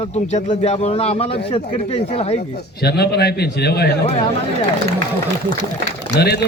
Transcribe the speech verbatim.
तुमच्यातलं द्या म्हणून आम्हाला शेतकरी पेन्शन आहे की? शरणा पण आहे पेन्शन नरेंद्र